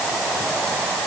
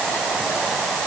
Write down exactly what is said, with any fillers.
(no speech)